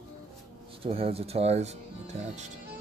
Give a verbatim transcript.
Still has the ties attached.